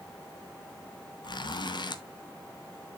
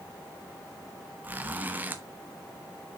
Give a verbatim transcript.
(no speech)